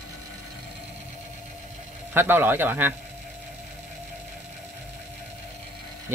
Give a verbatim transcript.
Hết báo lỗi các bạn ha.